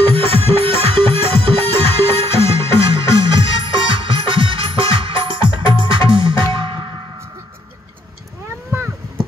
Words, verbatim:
(no speech)